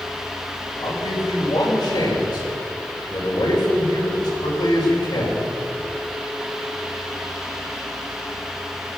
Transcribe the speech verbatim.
I'll give you one chance. Get away from here as quickly as you can.